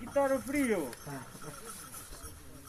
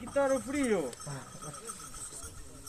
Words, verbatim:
Guitarra frío.